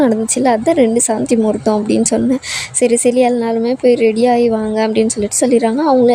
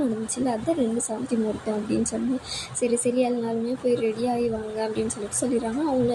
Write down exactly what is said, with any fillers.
நடந்துச்சுல்ல அதுதான் ரெண்டு சாந்தி முகூர்த்தம் அப்படின்னு சொன்னேன். சரி சரி எல்லாருமே போய் ரெடி ஆகி வாங்க அப்படின்னு சொல்லிட்டு சொல்லிடுறாங்க. அவங்கள